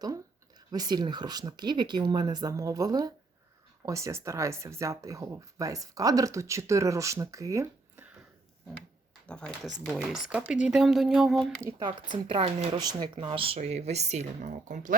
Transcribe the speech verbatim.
багато весільних рушників, які у мене замовили. Ось я стараюся взяти його весь в кадр. Тут чотири рушники. Давайте зблизька підійдемо до нього. І так, центральний рушник нашої весільного комплекту.